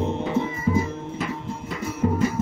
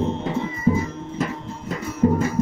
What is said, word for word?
(no speech)